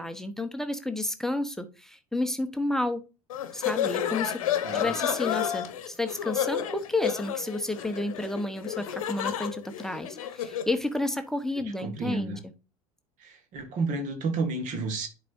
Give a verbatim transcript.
Então toda vez que eu descanso, eu me sinto mal, sabe. É como se eu tivesse assim: "Nossa, você tá descansando por quê? Sendo que se você perder o emprego amanhã você vai ficar com uma na frente e outra atrás". E aí fico nessa corrida, Compreendo. entende? Eu compreendo totalmente você.